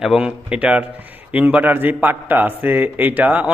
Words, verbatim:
এবং এটার ইনভার্টার যে পার্টটা আছে এইটা